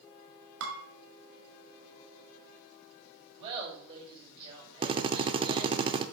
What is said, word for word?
Well, ladies and gentlemen,